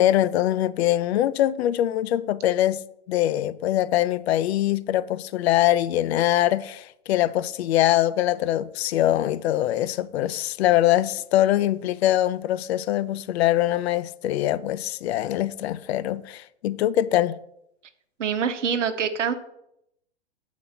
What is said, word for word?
pero entonces me piden muchos, muchos, muchos papeles de, pues, de acá de mi país para postular y llenar, que el apostillado, que la traducción y todo eso. Pues la verdad es todo lo que implica un proceso de postular una maestría, pues ya en el extranjero. ¿Y tú qué tal? Me imagino qué